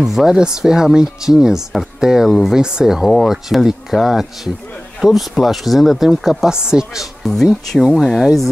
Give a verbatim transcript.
Várias ferramentinhas, martelo, vem serrote, alicate, todos plásticos. Ainda tem um capacete, vinte e um reais.